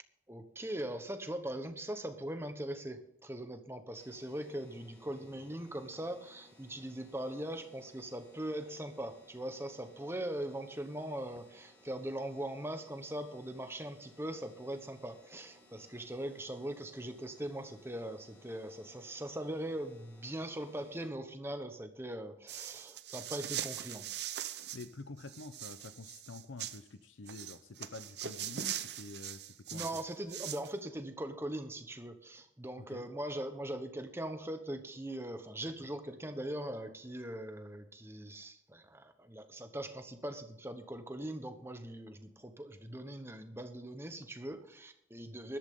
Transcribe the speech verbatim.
Ok, alors ça, tu vois, par exemple, ça, ça pourrait m'intéresser, très honnêtement, parce que c'est vrai que du, du cold emailing comme ça, utilisé par l'I A, je pense que ça peut être sympa. Tu vois, ça, ça pourrait euh, éventuellement euh, faire de l'envoi en masse comme ça pour démarcher un petit peu, ça pourrait être sympa. Parce que je t'avouerais que, je t'avouerais que ce que j'ai testé, moi, c'était, euh, c'était, euh, ça, ça, ça s'avérait euh, bien sur le papier, mais au final, ça a été, euh, ça n'a pas été concluant. Mais plus concrètement, ça, ça consistait en quoi un peu ce que tu utilisais? Genre, c'était pas du code emailing, c'était euh, c'était quoi un peu? Non, c'était du- ah ben, en fait c'était du cold calling si tu veux. Donc Ok. euh, moi j'a- moi j'avais quelqu'un en fait qui euh, enfin j'ai toujours quelqu'un d'ailleurs euh, qui euh, qui euh, la- sa tâche principale c'était de faire du cold calling. Donc moi je lui je lui propo- je lui donnais une, une base de données si tu veux et il devait